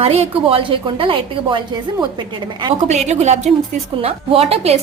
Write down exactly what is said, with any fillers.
మరీ ఎక్కువ బాయిల్ చేయకుండా లైట్ గా బాయిల్ చేసి మూత పెట్టడమే. ఒక ప్లేట్ లో గులాబ్ జామ్ మిక్స్ తీసుకున్నా. Water place